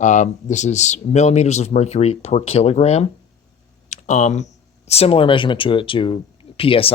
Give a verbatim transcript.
Um, this is millimeters of mercury per kilogram. Um, similar measurement to, to P S I.